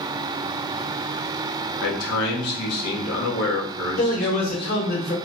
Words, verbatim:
At times he seemed unaware of her. Billinger was atonement for